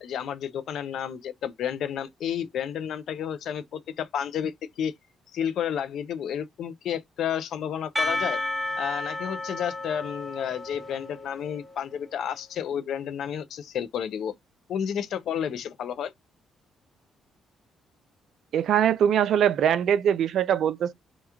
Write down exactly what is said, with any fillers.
যে আমার যে দোকানের নাম, যে একটা ব্র্যান্ডের নাম, এই ব্র্যান্ডের নামটাকে হচ্ছে আমি প্রতিটা পাঞ্জাবিতে কি সিল করে লাগিয়ে দেবো, এরকম কি একটা সম্ভাবনা করা যায়? আহ নাকি হচ্ছে জাস্ট যে ব্র্যান্ডের নামই পাঞ্জাবিটা আসছে ওই ব্র্যান্ডের নামই হচ্ছে সেল করে দিব? কোন জিনিসটা করলে বেশি ভালো হয়? এখানে তুমি আসলে ব্র্যান্ডের যে বিষয়টা বলতে